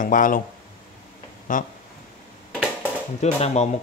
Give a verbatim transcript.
tầng ba luôn đó. Hôm trước em đang bò một